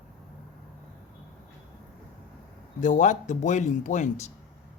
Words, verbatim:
The what? The boiling point.